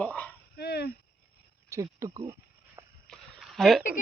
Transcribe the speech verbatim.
చెట్టుకు